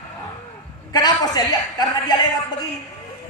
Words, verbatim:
Kenapa saya lihat? Karena dia lewat begini.